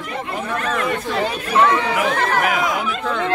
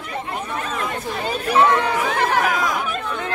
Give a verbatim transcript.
On the curb. On the curb.